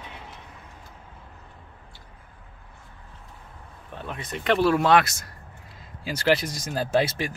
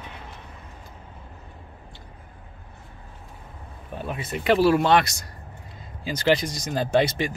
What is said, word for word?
But like I said, a couple little marks and scratches just in that base bit